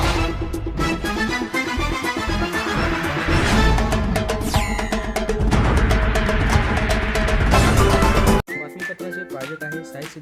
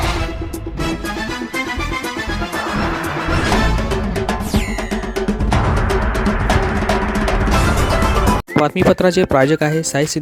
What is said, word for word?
बातमीपत्राचे प्रायोजक आहे साई